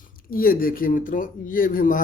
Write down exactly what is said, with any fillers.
ये देखिए मित्रों, ये भी महा